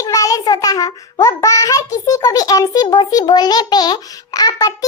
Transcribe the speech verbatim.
violence होता है वो बाहर किसी को भी एमसी बोसी बोलने पे आपत्ति